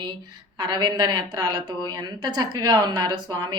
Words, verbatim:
అరవింద నేత్రాలతో ఎంత చక్కగా ఉన్నారు స్వామి